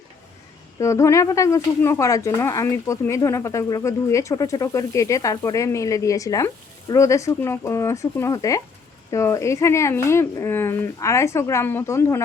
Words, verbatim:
তো ধনিয়া পাতা শুকনো করার জন্য আমি প্রথমে ধনিয়া পাতাগুলোকে ধুয়ে ছোট ছোট করে কেটে তারপরে মেলে দিয়েছিলাম রোদে শুকনো শুকনো হতে। তো এইখানে আমি আড়াইশো গ্রাম মতন ধনিয়া